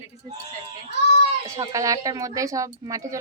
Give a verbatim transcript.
সকাল আটটার মধ্যেই সব মাঠে চলে